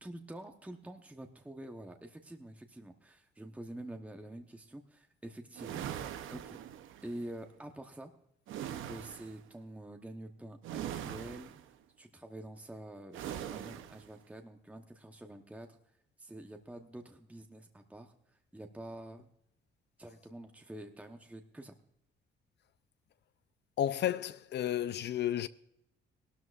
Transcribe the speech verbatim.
Tout le temps, tout le temps, tu vas te trouver, voilà, effectivement, effectivement. Je me posais même la, la même question, effectivement. Ok. Et euh, à part ça, donc, euh, c'est ton euh, gagne-pain habituel, tu travailles dans ça euh, H vingt-quatre, donc vingt-quatre heures sur vingt-quatre, c'est, il n'y a pas d'autre business à part, il n'y a pas directement, donc tu fais, carrément, tu fais que ça. En fait, euh, je,